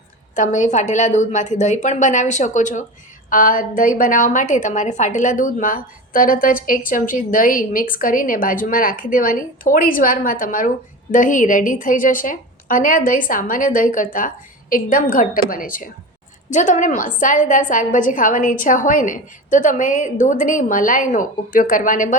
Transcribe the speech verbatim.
તમે ફાટેલા દૂધમાંથી દહીં પણ બનાવી શકો છો. આ દહીં બનાવવા માટે તમારે ફાટેલા દૂધમાં તરત જ એક ચમચી દહીં મિક્સ કરીને બાજુમાં રાખી દેવાની. થોડી જ વારમાં તમારું દહીં રેડી થઈ જશે અને આ દહીં સામાન્ય દહીં કરતાં એકદમ ઘટ્ટ બને છે. જો તમને મસાલેદાર શાકભાજી ખાવાની ઈચ્છા હોય ને તો તમે દૂધની મલાઈનો ઉપયોગ કરવાને